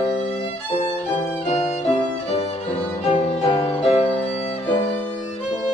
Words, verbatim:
(no speech)